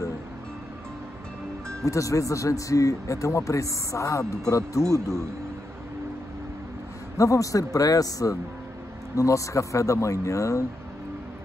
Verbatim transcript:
Muitas vezes a gente é tão apressado para tudo. Não vamos ter pressa no nosso café da manhã,